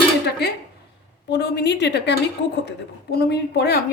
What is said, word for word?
এটাকে পনেরো মিনিট এটাকে আমি কুক হতে দেবো। পনেরো মিনিট পরে আমি